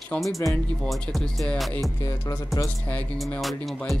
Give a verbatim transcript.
Xiaomi brand की watch है तो इससे एक थोड़ा सा ट्रस्ट है, क्योंकि मैं ऑलरेडी मोबाइल